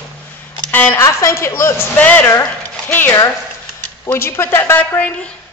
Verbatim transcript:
And I think it looks better here. Would you put that back, Randy?